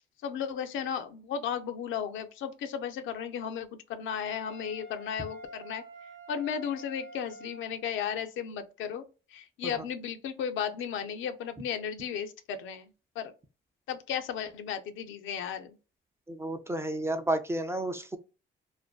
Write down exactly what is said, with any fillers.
सब लोग ऐसे है ना बहुत आग बबूला हो गए, सब के सब ऐसे कर रहे हैं कि हमें कुछ करना है, हमें ये करना है, वो करना है। और मैं दूर से देख के हंस रही, मैंने कहा यार ऐसे मत करो, ये अपनी बिल्कुल कोई बात नहीं मानेगी, अपन अपनी एनर्जी वेस्ट कर रहे हैं। पर तब क्या समझ में आती थी चीजें यार। वो तो है ही यार, बाकी है ना उस